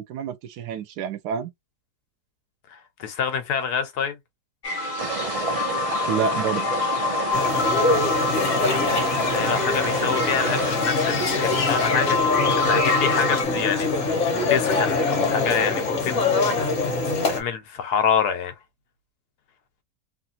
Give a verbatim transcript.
وكمان ما بتشهنش يعني فاهم. تستخدم فيها الغاز طيب؟ لا برضه. لو حاجة بيسوي بيها الأكل نفس النار حاجة هجيب دي حاجة يعني تسخن، حاجة يعني ممكن تعمل في حرارة يعني.